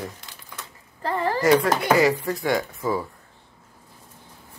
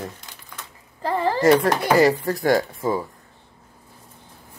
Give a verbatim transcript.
Here, fix, here, fix that for.